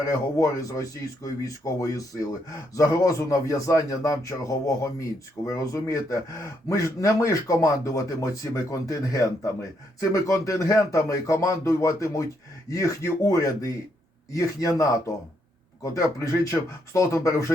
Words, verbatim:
переговори з російською військовою силою, загрозу нав'язання нам чергового Мінську. Ви розумієте? Ми ж не ми ж командуватимуть цими контингентами. Цими контингентами командуватимуть їхні уряди, їхнє НАТО, котре, між іншим, Столтенберг вже